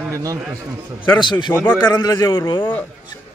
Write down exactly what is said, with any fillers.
sir, Shobha Karandlaje ಅವರು